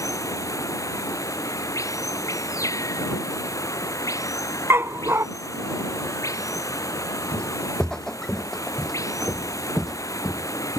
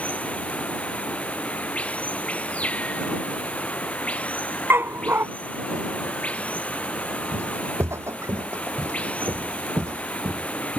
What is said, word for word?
(no speech)